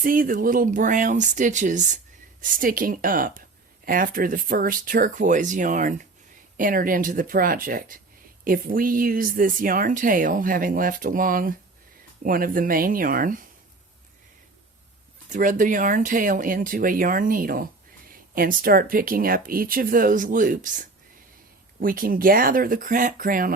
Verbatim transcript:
See the little brown stitches sticking up after the first turquoise yarn entered into the project. If we use this yarn tail, having left along one of the main yarn, thread the yarn tail into a yarn needle and start picking up each of those loops, we can gather the crack crown